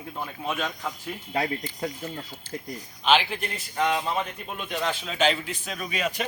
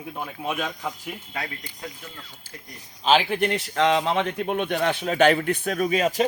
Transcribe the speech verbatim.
কিন্তু অনেক মজার খাচ্ছি ডায়াবেটিক্সের জন্য সবথেকে। আরেকটা জিনিস মামা যেটি বললো যারা আসলে ডায়াবেটিসের রোগী আছে